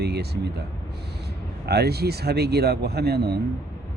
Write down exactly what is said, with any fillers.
보이겠습니다. 알씨 사백이라고 하면은